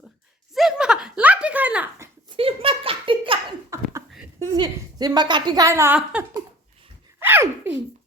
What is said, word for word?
Simba লাঠি খায় না, সিম্বা কাঠি খায় না, সিম্বা কাঠি খায় না।